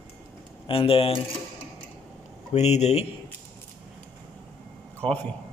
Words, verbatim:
And then we need a coffee.